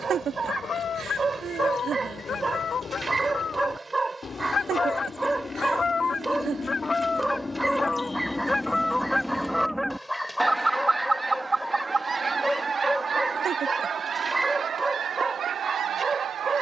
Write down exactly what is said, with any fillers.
(no speech)